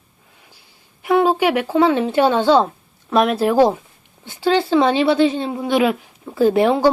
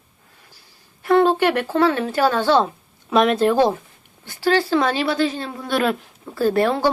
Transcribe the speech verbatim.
향도 꽤 매콤한 냄새가 나서 마음에 들고, 스트레스 많이 받으시는 분들은 그 매운 거